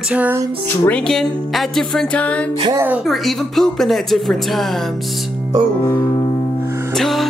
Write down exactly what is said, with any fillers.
times, drinking at different times, hell, or even pooping at different times. Oh.